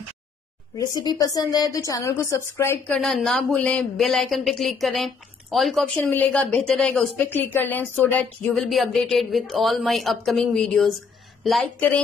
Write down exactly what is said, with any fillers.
Recipe पसंद है तो चैनल को सब्सक्राइब करना ना भूलें, बेल आइकन पे क्लिक करें, ऑल का ऑप्शन मिलेगा, बेहतर रहेगा उस पर क्लिक कर लें so that you will be updated with all my upcoming videos. Like करें,